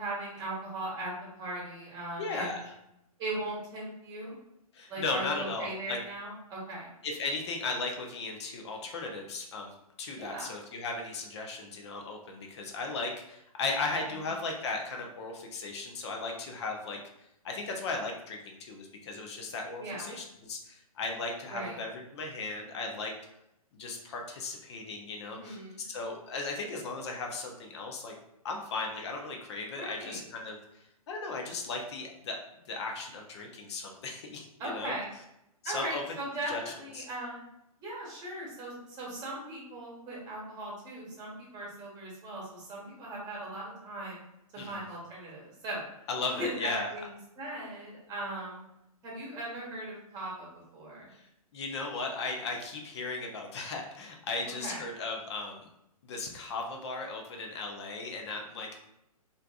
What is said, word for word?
having alcohol at the party, um, Yeah. it won't tempt you? Like, No, are not you at all, okay there like now? Okay. if anything, I like looking into alternatives, um, to that, Yeah. so if you have any suggestions, you know, I'm open because I like I I do have, like, that kind of oral fixation, so I like to have, like I think that's why I like drinking too is because it was just that oral Yeah. fixation, it's I like to have a Right. beverage in my hand, I like just participating, you know? Mhm. So, as I think as long as I have something else, like, I'm fine, like, I don't really crave it, I just Right. kind of I don't know, I just like the the the action of drinking something, you know? Okay. So I'm Alright, open so to definitely, suggestions. um yeah, sure, so so some people quit alcohol too, some people are sober as well, so some people have had a lot of time to find Mhm. alternatives. So, I love it, with that yeah. being said, um, have you ever heard of kava before? You know what? I I keep hearing about that. I just Okay. heard of, um, this kava bar open in LA, and I'm like